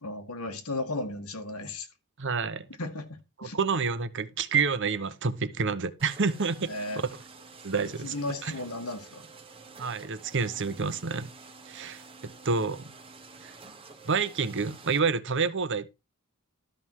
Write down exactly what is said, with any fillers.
まあ、これは人の好みなんでしょうがないですはい。好みをなんか聞くような今トピックなんで。えー、大丈夫です。次の質問何なんですか？はい。じゃあ次の質問いきますね。えっと、バイキング、まあ、いわゆる食べ放題